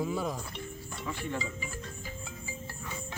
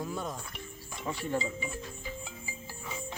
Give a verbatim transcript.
Onlara. Nasıl ile bak.